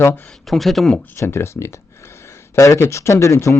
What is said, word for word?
총 세 종목 추천드렸습니다. 자, 이렇게 추천드린 종목